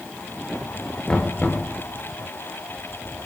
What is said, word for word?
(no speech)